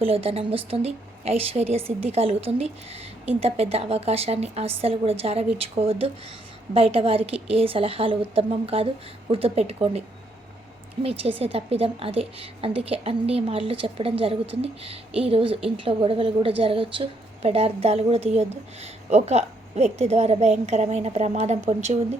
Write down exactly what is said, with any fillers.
ధనం వస్తుంది, ఐశ్వర్య సిద్ధి కలుగుతుంది. ఇంత పెద్ద అవకాశాన్ని అస్సలు కూడా జారవిడ్చుకోవద్దు. బయట వారికి ఏ సలహాలు ఉత్తమం కాదు, గుర్తుపెట్టుకోండి. మీరు చేసే తప్పిదం అదే, అందుకే అన్ని మాటలు చెప్పడం జరుగుతుంది. ఈరోజు ఇంట్లో గొడవలు కూడా జరగచ్చు, పెడార్థాలు కూడా తీయొద్దు. ఒక వ్యక్తి ద్వారా భయంకరమైన ప్రమాదం పొంచి ఉంది.